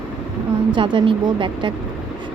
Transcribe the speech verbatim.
যা যা নিব ব্যাগটা